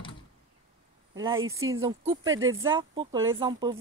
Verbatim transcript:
Là, ici, ils ont coupé des arbres pour que les gens peuvent